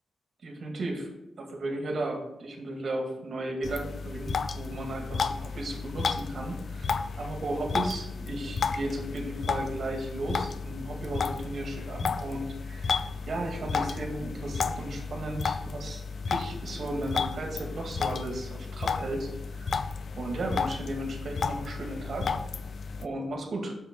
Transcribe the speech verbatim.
Definitiv. Dafür bin ich ja da, dich 'n bisschen auf neue Gedanken bringen, wo man einfach Hobbys gut nutzen kann. Apropos Hobbys, ich gehe jetzt auf jeden Fall gleich los. Im Hobbyhouse-Turnier steht an und ja, ich fand extrem interessant und spannend, was dich so in deiner Freizeit noch so alles auf Trab hält. Und ja, wünsche dir dementsprechend noch 'n schönen Tag und mach's gut.